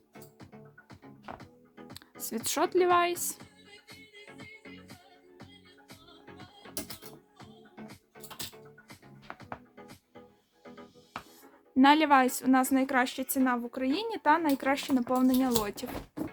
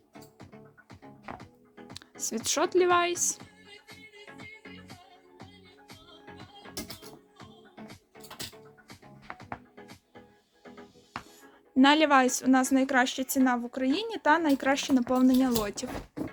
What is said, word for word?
Світшот Levi's. На Levi's у нас найкраща ціна в Україні та найкраще наповнення лотів.